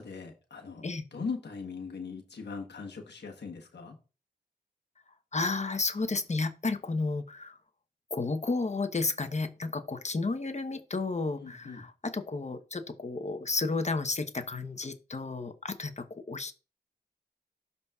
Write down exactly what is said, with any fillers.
で、あの、ええ。どのタイミングに一番間食しやすいんですか？ああ、そうですね。やっぱりこの午後ですかね。なんかこう気の緩みと、うんうん。あとこうちょっとこうスローダウンしてきた感じと、あとやっぱこうおひ